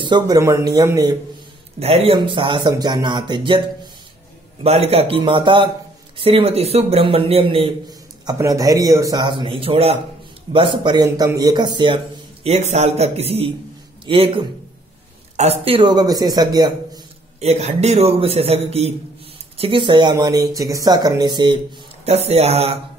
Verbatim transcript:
सुब्रमण्यम ने धैर्यं साहसं च नात्यजत। बालिका की माता श्रीमती सुब्रमण्यम ने अपना धैर्य और साहस नहीं छोड़ा। बस पर्यंतम एकस्य एक साल तक किसी एक अस्थि रोग विशेषज्ञ एक हड्डी रोग विशेषज्ञ की चिकित्सा माने चिकित्सा करने से तस्याः